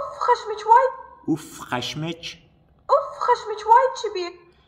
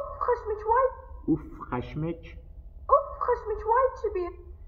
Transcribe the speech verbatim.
اوف خشمك وايد اوف خشمك اوف خشمك وايد كبير.